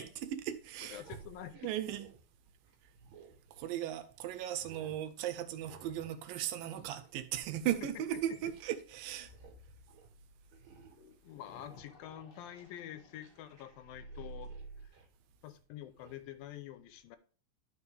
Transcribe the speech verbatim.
これがこれがその開発の副業の苦しさなのかって言ってまあ時間単位で成果出さないと確かにお金出ないようにしない